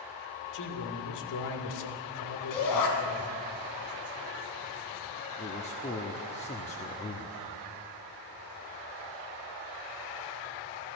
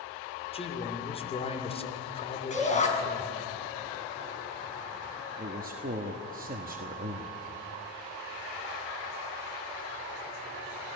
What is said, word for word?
Children whose drivers crowded his car. It was full of sensual women.